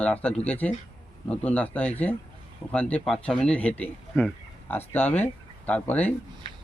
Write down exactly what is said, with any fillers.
রাস্তা ঢুকেছে, নতুন রাস্তা হয়েছে, ওখান থেকে পাঁচ ছ মিনিট হেঁটে আসতে হবে, তারপরে